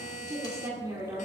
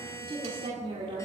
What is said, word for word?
Take a step, Mirador.